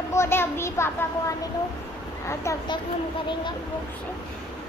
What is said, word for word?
बोले अभी पापा को आने दो, तब तक हम करेंगे ब्लॉग से।